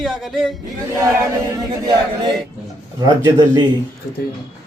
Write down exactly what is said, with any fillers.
ರಾಜ್ಯದಲ್ಲಿ